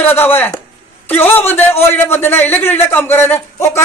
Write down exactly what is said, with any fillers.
रहता हुआ है कि वो बंदे और बंदे ना इलीगल काम कर रहे हैं।